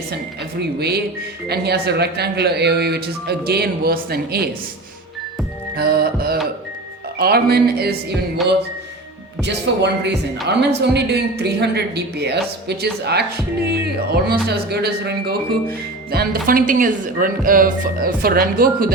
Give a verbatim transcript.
in every way, and he has a rectangular A O E, which is again worse than Ace. Uh, uh, Armin is even worse just for one reason. Armin's only doing three hundred D P S, which is actually almost as good as Rengoku. And the funny thing is, uh, for, uh, for Rengoku,